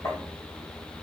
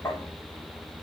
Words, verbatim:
(no speech)